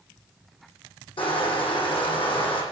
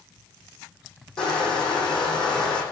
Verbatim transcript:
(no speech)